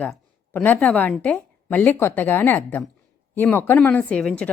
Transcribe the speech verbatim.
పునర్నవ అంటే మళ్ళీ కొత్తగా అని అర్థం. ఈ మొక్కను మనం సేవించడం